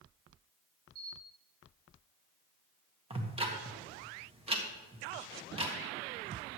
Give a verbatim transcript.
(no speech)